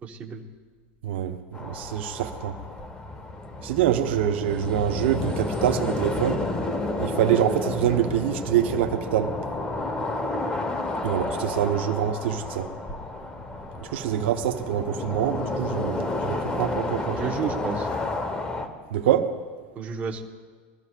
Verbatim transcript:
possible. Ouais, c'est certain. J'ai dit un jour, je- j'ai joué à un jeu de capitale sur mon téléphone. Il fallait, genre, en fait, ça te donne le pays, je devais écrire la capitale. Voilà, c'était ça, le jeu, vraiment, c'était juste ça. Du coup, je faisais grave ça, c'était pendant le confinement. Du coup, j'ai- Faut que je joue, je pense. De quoi? Faut que je joue à ce